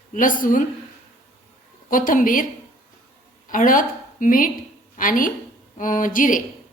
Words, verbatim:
लसूण, कोथिंबीर, हळद, मीठ आणि जिरे